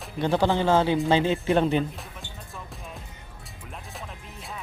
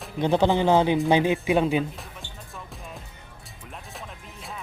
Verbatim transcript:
Ganda pa ng ilalim. nine eighty lang din.